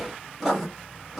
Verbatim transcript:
(no speech)